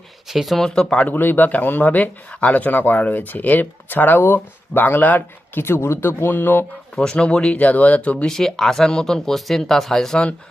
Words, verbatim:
সেই সমস্ত পাঠগুলোই বা কেমনভাবে আলোচনা করা রয়েছে। এর ছাড়াও বাংলার কিছু গুরুত্বপূর্ণ প্রশ্নবলী যা দু হাজার চব্বিশে আসার মতন কোশ্চেন, তার সাজেশন